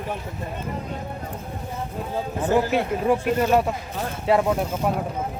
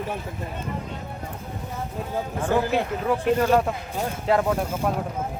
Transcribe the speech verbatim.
रोकी रोक कितीवर लावता? चार बॉटर का पाच बॉटर रोकी?